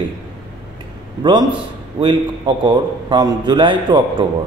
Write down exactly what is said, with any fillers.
Blooms will occur from July to October.